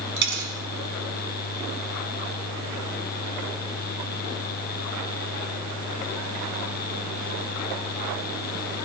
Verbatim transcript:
(no speech)